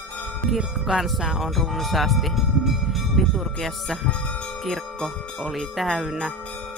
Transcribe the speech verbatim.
Kirkkokansaa on runsaasti liturgiassa. Kirkko oli täynnä.